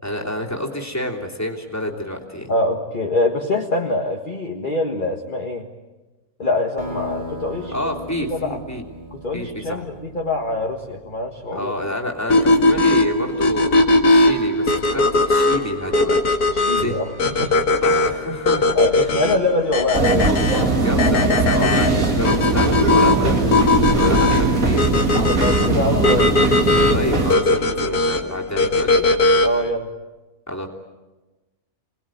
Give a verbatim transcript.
انا انا كان قصدي الشام، بس هي مش بلد دلوقتي يعني. اه اوكي، آه بس هي استنى، في اللي هي ال- اسمها ايه؟ لا صح، ما كنت اقول الشيشان اه، دي في في تبع، في كنت اقول في في الشيشان صح. دي تبع روسيا، فمالهاش موضوع. اه، انا انا كان في دماغي برضو تشيلي، بس افتكرت تشيلي هتبقى تشيلي زي. اه. صح. آه، بس حلوه اللعبه دي والله، انا بحبها. جامدة، بس والله لو نستخدم الورق ده هتبقى احسن كتير. طب لو كده يا عم يلا. طيب خلاص، انا هنزل اعدي عليك دلوقتي. اه يلا. خلاص.